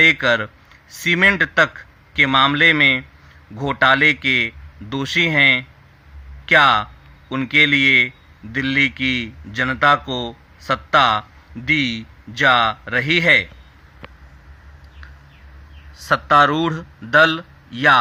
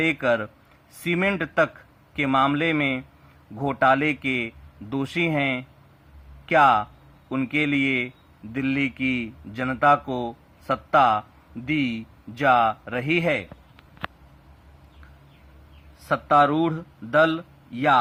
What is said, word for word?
लेकर सीमेंट तक के मामले में घोटाले के दोषी हैं, क्या उनके लिए दिल्ली की जनता को सत्ता दी जा रही है? सत्तारूढ़ दल या